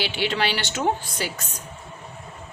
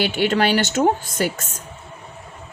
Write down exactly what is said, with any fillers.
eight, eight minus two, six.